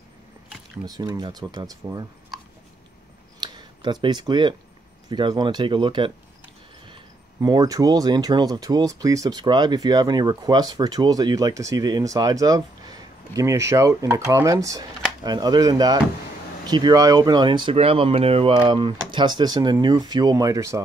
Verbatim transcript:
I'm assuming that's what that's for. That's basically it. If you guys want to take a look at more tools, the internals of tools, please subscribe. If you have any requests for tools that you'd like to see the insides of, give me a shout in the comments. And other than that, keep your eye open on Instagram. I'm going to um, test this in the new fuel miter saw.